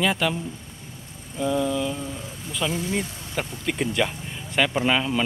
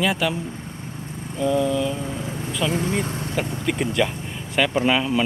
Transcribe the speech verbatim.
Ternyata uh, suami ini terbukti genjah. Saya pernah